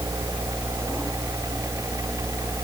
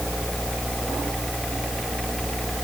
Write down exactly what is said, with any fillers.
(no speech)